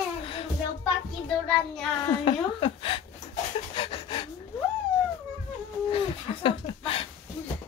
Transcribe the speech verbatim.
지금 몇 바퀴 돌았냐요? 다섯 바퀴.